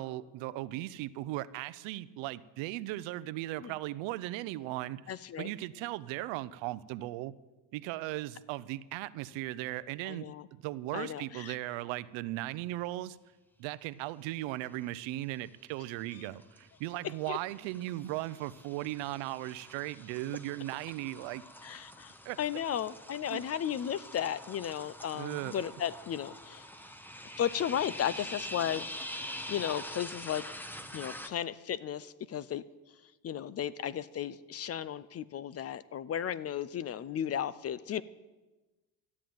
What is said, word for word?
the obese people who are actually like, they deserve to be there probably more than anyone. That's right. But you can tell they're uncomfortable because of the atmosphere there. And then the worst people there are like the ninety year olds that can outdo you on every machine, and it kills your ego. You're like, why can you run for forty-nine hours straight, dude? You're ninety, like. I know, I know. And how do you lift that, you know, um, but that, you know, but you're right. I guess that's why, you know, places like, you know, Planet Fitness, because they, you know, they, I guess they shun on people that are wearing those, you know, nude outfits, you